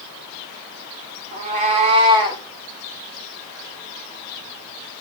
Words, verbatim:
(no speech)